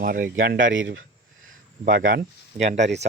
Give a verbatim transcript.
আমার গ্যান্ডারির বাগান, গ্যান্ডারি